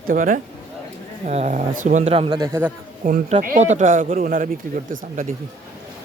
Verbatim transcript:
হতে পারে। সুবন্ধরা আমরা দেখা যাক কোনটা কত টাকা করে ওনারা বিক্রি করতেছে, আমরা দেখি।